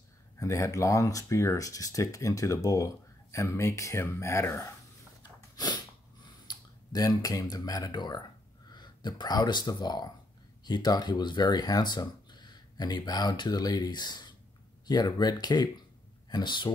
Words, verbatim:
and they had long spears to stick into the bull and make him madder. Then came the matador, the proudest of all. He thought he was very handsome, and he bowed to the ladies. He had a red cape and a sword.